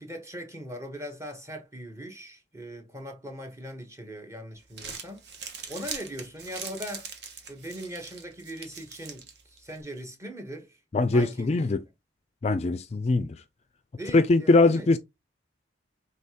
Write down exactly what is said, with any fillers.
Bir de trekking var. O biraz daha sert bir yürüyüş. E, konaklama falan da içeriyor yanlış bilmiyorsam. Ona ne diyorsun? Yani o da benim yaşımdaki birisi için sence riskli midir? Bence riskli değildir. Bence riskli değildir. Değil, trekking birazcık risk